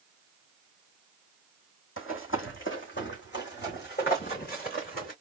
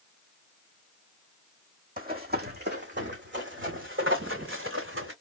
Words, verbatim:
(no speech)